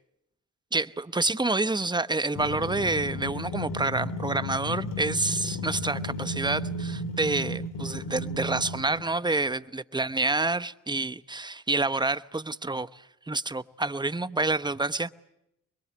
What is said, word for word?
Que, pu pues sí, como dices, o sea, e el valor de de uno como progra programador es nuestra capacidad de, pues, de de razonar, ¿no? De de de planear y y elaborar, pues, nuestro nuestro algoritmo, vaya la redundancia.